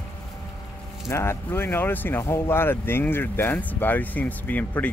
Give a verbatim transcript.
Not really noticing a whole lot of dings or dents. The body seems to be in pretty